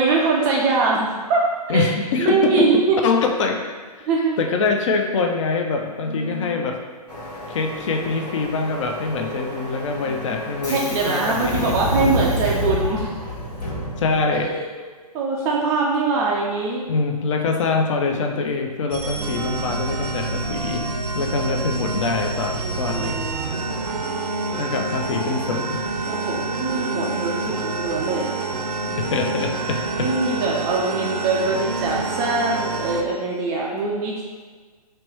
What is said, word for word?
ไม่คนใจหยาบไม่มีเอาแต่แต่ก็ได้ช่วยคนไงแบบบางทีก็ให้แบบเคสเคสนี้ฟรีบ้างก็แบบให้เหมือนใจบุญแล้วก็บริจาคให้บุญเดี๋ยวนะบอกว่าให้เหมือนใจบุญใช่โอ้สร้างภาพนี่หว่าอย่างนี้อืมแล้วก็สร้างฟาวเดชั่นตัวเองเพื่อลดภาษีโรงพยาบาลแล้วก็จ่ายภาษีแล้วก็จะเป็นหมดได้ต่อก้อนหนึ่งเท่ากับภาษีเป็นส่วนที่แบบเอาเงินไปบริจาคสร้างเออเป็นเดียมูนิ